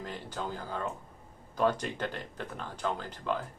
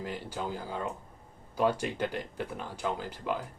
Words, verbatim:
မင်းအကြောင်းများကတော့သွားကြိတ်တက်တဲ့ပြဿနာအကြောင်းပဲဖြစ်ပါတယ်